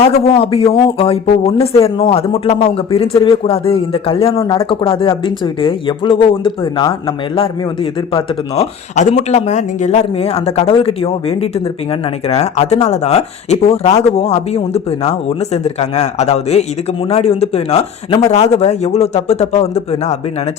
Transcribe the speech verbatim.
ராகவும் அபியும் இப்போ ஒன்று சேரணும், அது மட்டும் இல்லாமல் அவங்க பிரிஞ்சிடவே கூடாது, இந்த கல்யாணம் நடக்கக்கூடாது அப்படின்னு சொல்லிட்டு எவ்வளவோ வந்து போயின்னா நம்ம எல்லாருமே வந்து எதிர்பார்த்துட்டு இருந்தோம். அது மட்டும் இல்லாமல் நீங்கள் எல்லாருமே அந்த கடவுள்கிட்டையும் வேண்டிட்டு இருந்திருப்பீங்கன்னு நினைக்கிறேன். அதனால தான் இப்போ ராகவும் அபியும் வந்து போயின்னா ஒன்று சேர்ந்துருக்காங்க. அதாவது இதுக்கு முன்னாடி வந்து போயின்னா நம்ம ராகவை எவ்வளோ தப்பு தப்பாக வந்து போயின்னா அப்படின்னு நினைச்சு